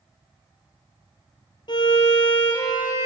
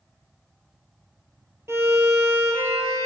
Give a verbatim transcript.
(no speech)